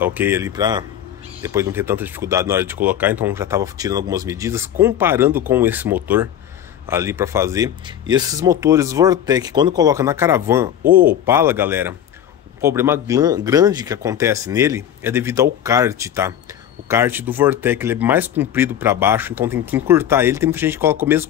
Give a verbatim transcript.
ok ali pra depois não ter tanta dificuldade na hora de colocar. Então já estava tirando algumas medidas, comparando com esse motor ali para fazer. E esses motores Vortec, quando coloca na Caravan ou Opala, galera, o problema grande que acontece nele é devido ao kart, tá? O kart do Vortec ele é mais comprido para baixo, então tem que encurtar ele. Tem muita gente que coloca o mesmo